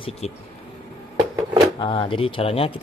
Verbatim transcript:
sedikit. Nah, jadi caranya kita